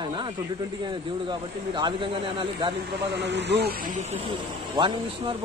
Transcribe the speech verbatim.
ఆయన ట్వంటీ ట్వంటీకి ఆయన దేవుడు కాబట్టి మీరు ఆ విధంగానే అనాలి, డార్లింగ్ ప్రభాస్ అనకూడదు అని చెప్పేసి వార్నింగ్ ఇస్తున్నారు.